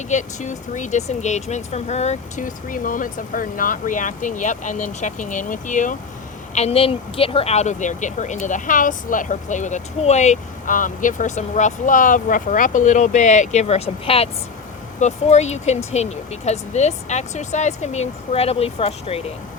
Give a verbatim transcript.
get two, three disengagements from her, two, three moments of her not reacting, yep, and then checking in with you. And then get her out of there. Get her into the house, let her play with a toy, um, give her some rough love, rough her up a little bit, give her some pets before you continue, because this exercise can be incredibly frustrating.